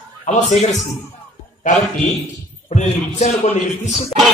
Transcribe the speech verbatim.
అమ్మ స్వీకరిస్తుంది. కాబట్టి ఇప్పుడు నేను ఇచ్చాను కొన్ని తీసుకుంటే